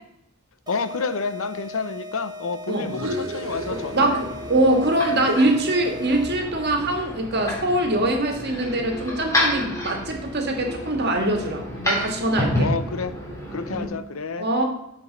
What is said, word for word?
어 그래 그래 난 괜찮으니까 어 볼일 보고 천천히 와서 전화. 나 어 그럼 나 일주일 일주일 동안 한 그러니까 서울 여행할 수 있는 데를 좀 짬짬이 맛집부터 시작해 조금 더 알려주라. 나 다시 전화할게. 어 그래 그렇게 하자 그래. 어.